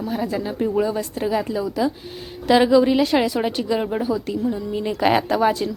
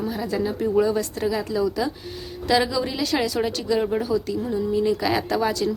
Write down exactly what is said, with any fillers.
महाराजांना पिवळं वस्त्र घातलं होतं. तर गौरीला शाळेत सोडायची गडबड होती म्हणून मी नाही काय आता वाचन